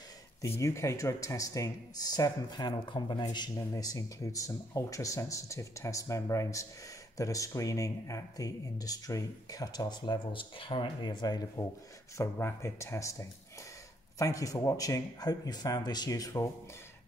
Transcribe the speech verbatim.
The U K drug testing seven panel combination in this includes some ultra-sensitive test membranes that are screening at the industry cut-off levels currently available for rapid testing. Thank you for watching. Hope you found this useful.